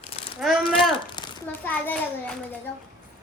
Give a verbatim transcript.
मसाला लग रहा है मुझे तो।